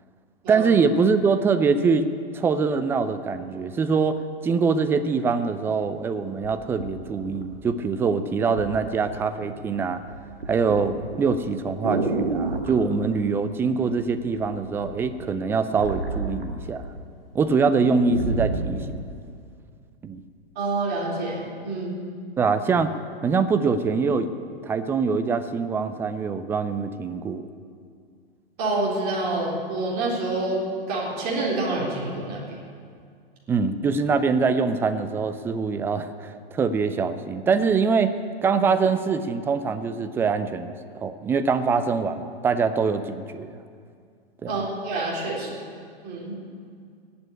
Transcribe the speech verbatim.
但是也不是说特别去凑热闹的感觉，是说经过这些地方的时候，哎，我们要特别注意。就比如说我提到的那家咖啡厅啊，还有六旗重划区啊，就我们旅游经过这些地方的时候，哎，可能要稍微注意一下。我主要的用意是在提醒。嗯、哦，了解，嗯。对啊，像很像不久前也有台中有一家星光三月，我不知道你有没有听过。哦，我知道，我那时候刚前阵子刚好有经过那边。嗯，就是那边在用餐的时候，似乎也要特别小心。但是因为刚发生事情，通常就是最安全的时候，因为刚发生完嘛，大家都有警觉。对。哦，对啊，确实。